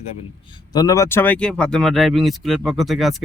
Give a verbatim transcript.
যাবেন। ধন্যবাদ সবাইকে। ফাতেমা ড্রাইভিং স্কুলের পক্ষ থেকে আজকে